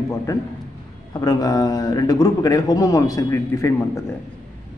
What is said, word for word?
Important. அப்புறம் ரெண்டு குரூப்புக்கு இடையில் ஹோமோமார்ஃபிசம் எப்படி டிஃபைன் பண்ணுறது,